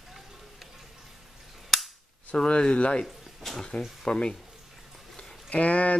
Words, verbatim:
It's really light, okay, for me. And